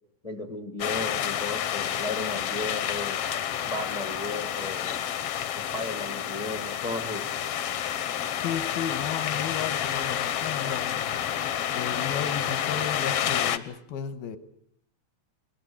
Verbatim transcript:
del dos mil diez, Iron Man viejo, Batman viejo, Spider-Man viejo, todos ellos. Sí, sí, no, muy bueno. Después de